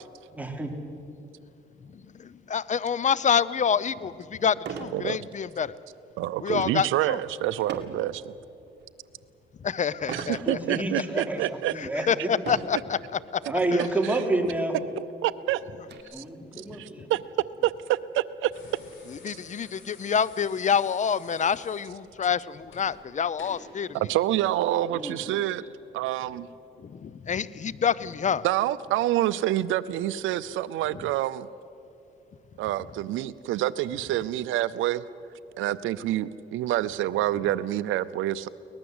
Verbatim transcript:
I, on my side, we all equal because we got the truth. It ain't being better. Uh, we all got trash. That's why I was asking. All right, y'all come up here now. You need to, you need to get me out there with y'all all, man. I'll show you who trash and who not, because y'all were all scared of me. I told y'all all what you said. Um, and he, he ducking me, huh? No, I don't, I don't want to say he ducking you. He said something like um, uh, the meet, because I think you said meet halfway, and I think he, he might have said, why we got to meet halfway or something.